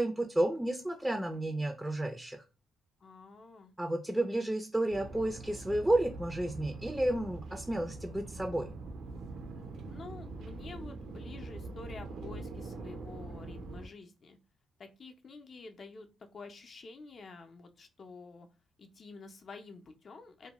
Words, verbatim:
путем, несмотря на мнение окружающих. А. А вот тебе ближе история о поиске своего ритма жизни или м, о смелости быть собой? Ну, мне вот ближе история о поиске своего ритма жизни. Такие книги дают такое ощущение, вот, что идти именно своим путем– это